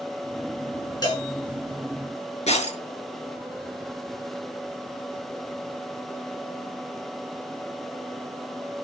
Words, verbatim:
(no speech)